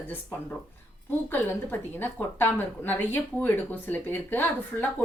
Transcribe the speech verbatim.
Suggest பண்ணுறோம். பூக்கள் வந்து பார்த்திங்கன்னா கொட்டாமல் இருக்கும். நிறைய பூ எடுக்கும் சில பேருக்கு, அது ஃபுல்லாக